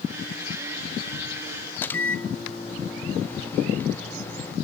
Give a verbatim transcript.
(no speech)